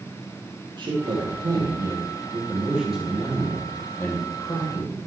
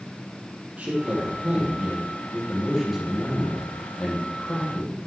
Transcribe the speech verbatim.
shape like a pen, yet with the motions of an animal, and cracking,